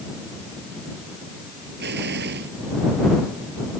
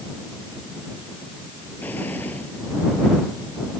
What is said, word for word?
(no speech)